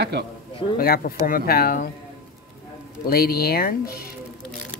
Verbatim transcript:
Back up. We got Performapal, Lady Ange,